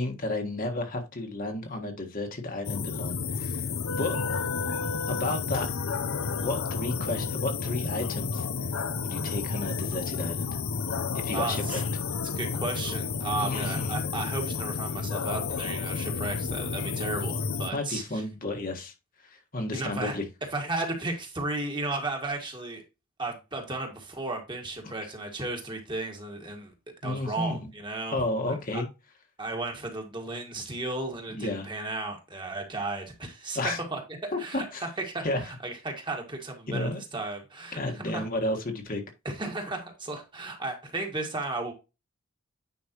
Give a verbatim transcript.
that I never have to land on a deserted island alone. But about that, what three question, what three items would you take on a deserted island if you got uh, shipwrecked? That's a good question. Um, I mean, I, I, I hope to never find myself out there, you know, shipwrecked. That that'd be terrible. But that'd be fun, but yes, understandably. You know, if, I, if I had to pick three, you know, I've I've actually. I've, I've done it before. I've been shipwrecked, and I chose three things, and and I was mm-hmm. wrong. You know. Oh, okay. I, I went for the, the lint and steel, and it didn't yeah. pan out. Yeah, I died. So I, I, got, yeah. I, I gotta pick something you better know, this time. God damn! What else would you pick? So I think this time I will